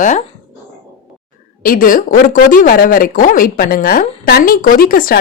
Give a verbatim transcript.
இது ஒரு கொதி வர வரைக்கும் வெயிட் பண்ணுங்க. தண்ணி கொதிக்க ஸ்டார்ட்